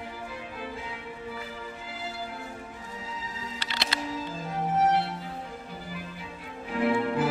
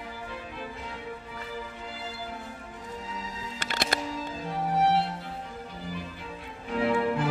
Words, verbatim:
(no speech)